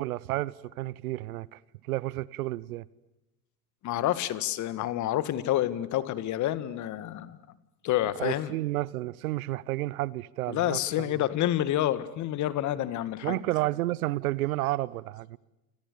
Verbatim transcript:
والاسعار عدد السكان كتير هناك، تلاقي فرصة شغل ازاي؟ ما اعرفش، بس ما هو معروف ان كو... ان كوكب اليابان آه، بتوع او فاهم. الصين مثلا، الصين مش محتاجين حد يشتغل لا هناك. الصين ايه ده اتنين مليار اتنين مليار بني ادم يا عم الحاج. ممكن لو عايزين مثلا مترجمين عرب ولا حاجة.